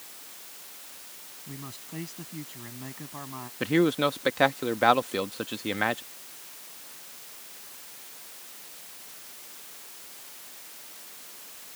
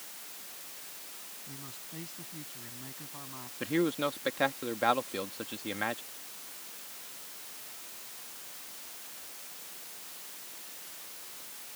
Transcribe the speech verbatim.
We must face the future and make up our mind. But here was no spectacular battlefield such as he imagined.